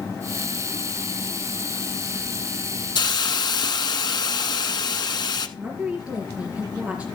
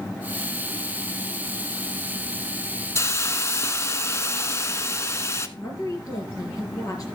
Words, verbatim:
Mercury Flakes on Kempke Watch.